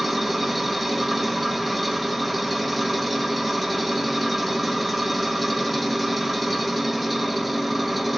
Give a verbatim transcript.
(no speech)